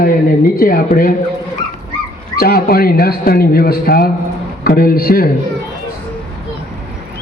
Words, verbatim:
અને નીચે આપણે ચા પાણી નાસ્તાની વ્યવસ્થા કરેલ છે।